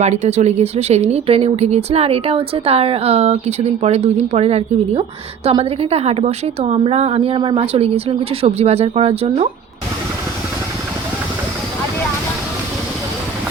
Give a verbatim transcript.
বাড়িতে চলে গিয়েছিলো, সেই দিনই ট্রেনে উঠে গিয়েছিলো। আর এটা হচ্ছে তার কিছুদিন পরে, দুই দিন পরের আর কি ভিডিও। তো আমাদের এখানে একটা হাট বসে, তো আমরা আমি আর আমার মা চলে গিয়েছিলাম কিছু সবজি বাজার করার জন্য।